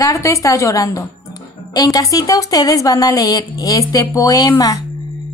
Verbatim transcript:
Lagarto está llorando. En casita ustedes van a leer este poema.